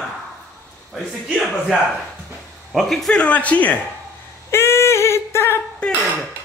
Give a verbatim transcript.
Olha isso aqui, rapaziada. Olha o que que fez na latinha. Eita, pega.